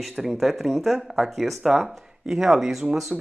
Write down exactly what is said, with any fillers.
trinta é trinta, aqui está, e realizo uma subtração.